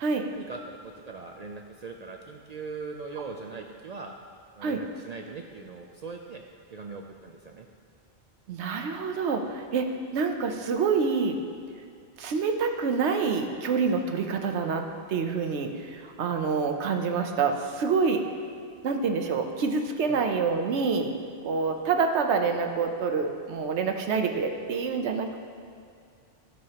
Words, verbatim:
はい、何かあったらこっちから連絡するから緊急の用じゃない時は連絡しないでねっていうのを添えて手紙を送ったんですよね。なるほど。え、なんかすごい冷たくない距離の取り方だなっていう風に、あの、感じました。すごい、なんて言うんでしょう、傷つけないように、こう、ただただ連絡を取る、もう連絡しないでくれっていうんじゃなく